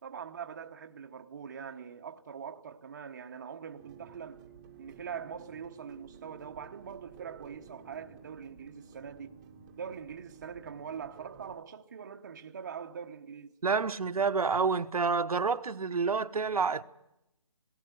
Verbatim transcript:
طبعا بقى بدات احب ليفربول يعني اكتر واكتر كمان. يعني انا عمري ما كنت احلم ان في لاعب مصري يوصل للمستوى ده. وبعدين برضو الفرقه كويسه وحققت الدوري الانجليزي السنه دي. الدوري الانجليزي السنه دي كان مولع. اتفرجت على ماتشات فيه ولا انت مش متابع قوي الدوري الانجليزي؟ لا مش متابع أوي. انت جربت اللي هو تلعب